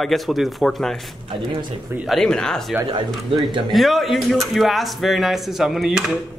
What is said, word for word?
I guess we'll do the fork knife. I didn't even say please. I didn't even ask you. I, I literally demanded. You know, you, you, you asked very nicely, so I'm going to use it.